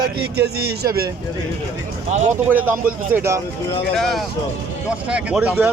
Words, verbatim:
কি কেজি হিসেবে কত করে দাম বলতেছে এটা?